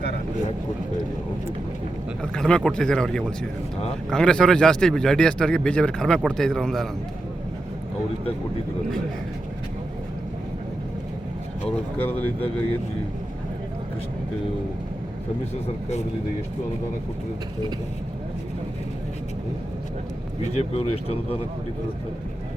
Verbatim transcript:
ಕಡಿಮೆ ಕೊಡ್ತಿದ್ದಾರೆ ಅವರಿಗೆ ಹೋಲಿಸಿದ್ರು. ಕಾಂಗ್ರೆಸ್ ಅವರು ಜಾಸ್ತಿ, ಜೆ ಡಿ ಎಸ್ ಅವರಿಗೆ ಬಿ ಜೆ ಪಿ ಕಡಿಮೆ ಕೊಡ್ತಾ ಇದ್ರು ಅನುದಾನ ಅಂತ ಅವರಿದ್ದ ಕೊಟ್ಟಿದ್ರು. ಅವ್ರ ಸರ್ಕಾರದಲ್ಲಿ ಇದ್ದಾಗ ಏನು ಸಮ್ಮಿಶ್ರ ಸರ್ಕಾರದಲ್ಲಿ ಎಷ್ಟು ಅನುದಾನ ಕೊಟ್ಟಿರುತ್ತೆ, ಬಿ ಜೆ ಪಿಯವರು ಎಷ್ಟು ಅನುದಾನ ಕೊಟ್ಟಿದ್ರು.